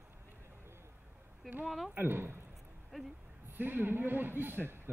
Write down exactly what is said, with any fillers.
C'est bon Arnaud? Alors, vas-y. C'est le numéro dix-sept.